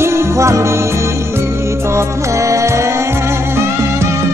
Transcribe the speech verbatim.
ความดีตอบแทน